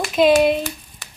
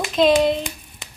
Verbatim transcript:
Okay.